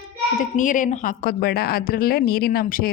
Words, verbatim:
ಇದಕ್ಕೆ ನೀರೇನು ಹಾಕೋದು ಬೇಡ, ಅದರಲ್ಲೇ ನೀರಿನ ಅಂಶ